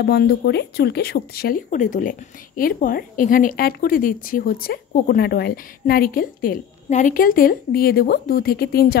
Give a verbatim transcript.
বন্ধ করে চুলকে শক্তিশালী করে তোলে। এরপর এখানে অ্যাড করে দিচ্ছি হচ্ছে কোকোনাট অয়েল, নারিকেল তেল। নারিকেল তেল দিয়ে দেবো দু থেকে তিন